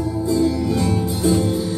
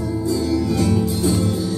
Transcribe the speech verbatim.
(no speech)